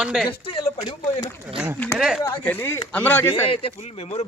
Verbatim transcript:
అందరూ అయితే full memorable